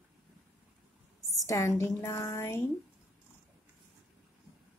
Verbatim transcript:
standing line,